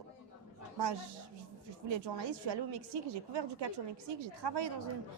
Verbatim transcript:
bah, je, je voulais être journaliste, je suis allée au Mexique, j'ai couvert du catch au Mexique, j'ai travaillé dans une